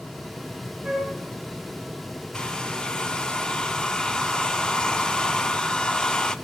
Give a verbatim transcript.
(no speech)